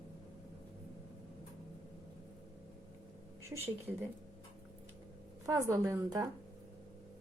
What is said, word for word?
Şu şekilde fazlalığını da